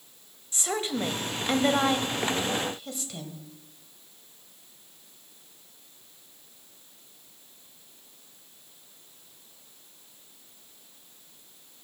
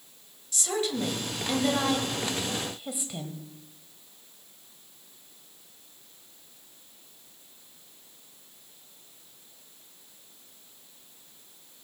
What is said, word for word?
Certainly, and that I kissed him.